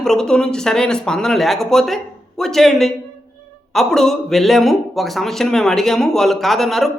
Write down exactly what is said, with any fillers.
ప్రభుత్వం నుంచి సరైన స్పందన లేకపోతే వచ్చేయండి. అప్పుడు వెళ్ళాము, ఒక సమస్యను మేము అడిగాము, వాళ్ళు కాదన్నారు.